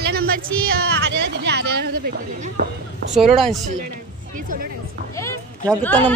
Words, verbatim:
पहिल्या नंबरची आर्याला दिली, आर्याला भेटली ना सोलो डान्सची. ही सोलो डान्स. ह्या किती